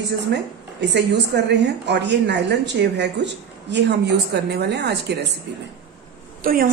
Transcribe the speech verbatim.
Pieces में इसे use कर रहे हैं और ये नायलन शेव है कुछ, ये हम यूज करने वाले हैं आज की रेसिपी में। तो यहाँ